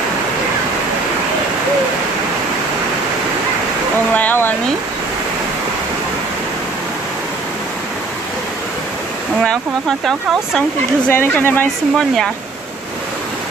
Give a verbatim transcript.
O Léo ali. O Léo colocou até o calção, que dizendo que ele vai se molhar.